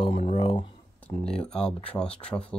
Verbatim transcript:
Monroe, the new Albatross truffle.